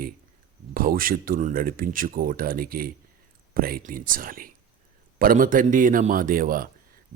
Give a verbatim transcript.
భవిష్యత్తును నడిపించుకోవటానికి ప్రయత్నించాలి. పరమతండ్రి అయిన మా దేవ,